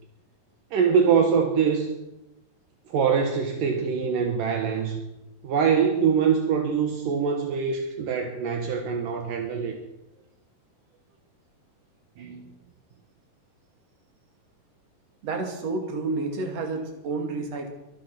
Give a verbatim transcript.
And because of this, forests stay clean and balanced, while humans produce so much waste that nature cannot handle it. That is so true. Nature has its own recycle